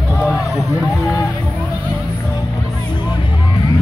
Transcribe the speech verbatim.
Probieren Sie.